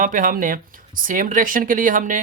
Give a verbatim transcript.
यहाँ पे हमने सेम डायरेक्शन के लिए हमने